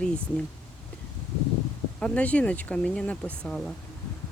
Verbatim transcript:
різні. Одна жіночка мені написала: